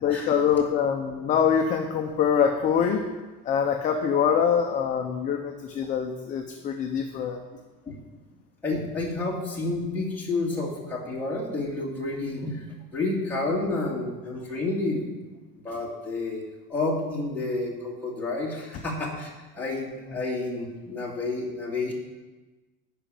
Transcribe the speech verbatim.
take a look. And now you can compare a koi and a capybara, and you're going to see that it's, it's pretty different. I, I have seen pictures of capybaras. They look really, really calm and, and friendly. But the up in the crocodile, I I navigate navigate